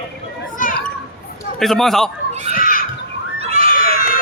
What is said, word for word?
黑色棒棒草。